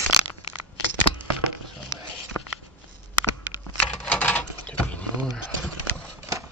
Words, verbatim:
So, could be anywhere.